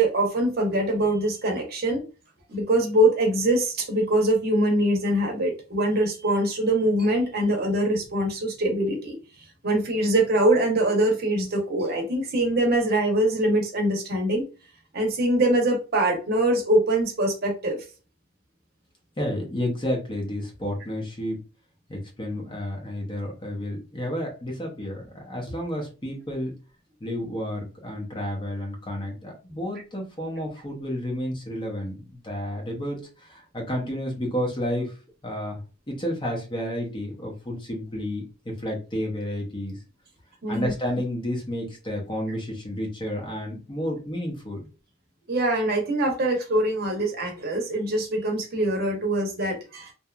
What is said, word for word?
I often forget about this connection because both exist because of human needs and habit. One responds to the movement and the other responds to stability. One feeds the crowd and the other feeds the core. I think seeing them as rivals limits understanding, and seeing them as a partners opens perspective. Yeah, exactly. This partnership explain uh, either uh, will ever disappear as long as people live, work, and travel and connect. uh, Both the form of food will remains relevant. The debates uh, continues because life uh, itself has variety. Of food simply reflect their varieties. Mhm. Understanding this makes the conversation richer and more meaningful. Yeah, and I think after exploring all these angles, it just becomes clearer to us that